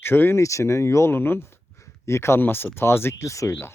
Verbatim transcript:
köyün içinin yolunun yıkanması tazikli suyla.